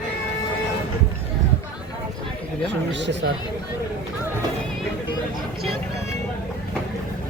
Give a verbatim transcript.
चोवीसशे साठ